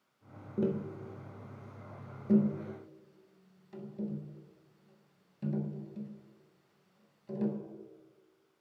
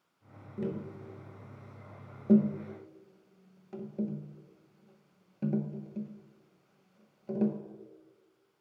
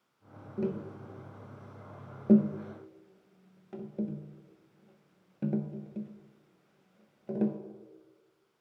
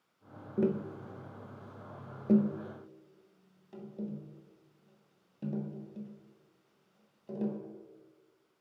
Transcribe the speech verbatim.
(no speech)